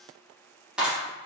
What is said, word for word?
(no speech)